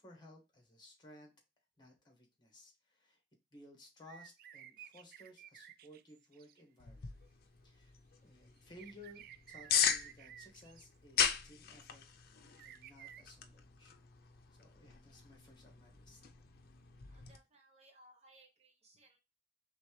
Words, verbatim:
for help as a strength, not a weakness. It builds trust and fosters a supportive work environment. And failure taught me that success is team effort and not a solo mission. So yeah, that's my first on my list. Definitely, uh, I agree. Sin